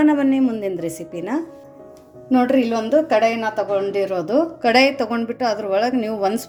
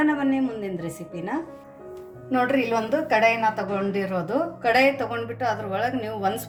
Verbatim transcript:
ಬನ್ನಿ ಮುಂದಿನ ರೆಸಿಪಿನ ನೋಡ್ರಿ. ಇಲ್ಲೊಂದು ಕಡಾಯಿನ ತೊಗೊಂಡಿರೋದು. ಕಡಾಯಿ ತೊಗೊಂಡ್ಬಿಟ್ಟು ಅದ್ರ ಒಳಗೆ ನೀವು ಒಂದು